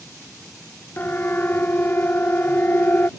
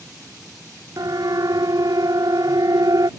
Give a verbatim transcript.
(no speech)